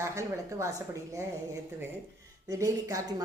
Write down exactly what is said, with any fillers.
அகல் விளக்கு வாசப்படியில் ஏற்றுவேன். இது டெய்லி கார்த்திகை